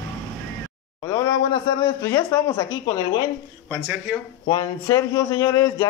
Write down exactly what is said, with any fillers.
Hola, hola, buenas tardes. Pues ya estamos aquí con el buen Juan Sergio. Juan Sergio, señores, ya